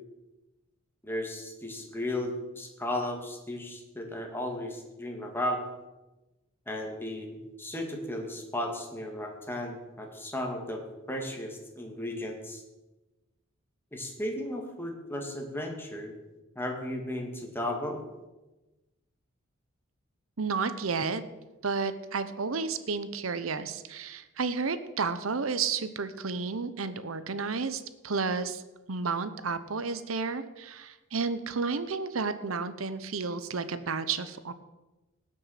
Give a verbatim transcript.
There's these grilled scallops dish that I always dream about, and the Cetaphil spots near Raktan have some of the freshest ingredients. Speaking of food plus adventure, have you been to Davao? Not yet, but I've always been curious. I heard Davao is super clean and organized, plus Mount Apo is there, and climbing that mountain feels like a badge of honor.